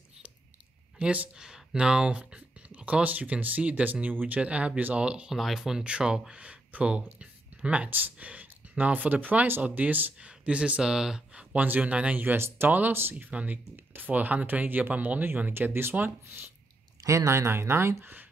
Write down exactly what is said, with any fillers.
Yes, now of course you can see there's a new widget app. This is all on iPhone twelve Pro Max. Now for the price of this, this is a one thousand ninety-nine U S dollars. If you want to, for one hundred twenty gigabyte model, you want to get this one, and nine ninety-nine.